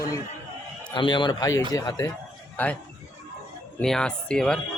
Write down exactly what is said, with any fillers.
আমি আমার ভাই এই যে হাতে আয় নিয়ে আসছি এবার